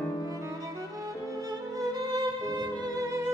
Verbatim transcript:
(no speech)